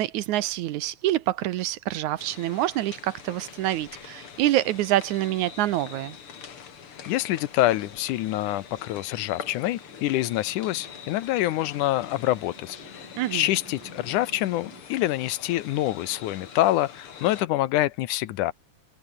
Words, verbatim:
износились или покрылись ржавчиной, можно ли их как-то восстановить? Или обязательно менять на новые? Если деталь сильно покрылась ржавчиной или износилась, иногда ее можно обработать. Мгм. Счистить ржавчину или нанести новый слой металла, но это помогает не всегда.